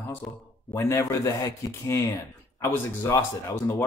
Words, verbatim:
hustle whenever the heck you can. I was exhausted. I was in the water